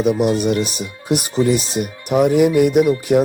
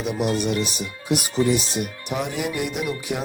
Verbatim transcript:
manzarası, Kız Kulesi, tarihe meydan okuyan